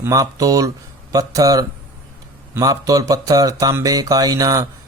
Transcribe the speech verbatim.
मापतोल पत्थर मापतोल पत्थर, तांबे का आईना,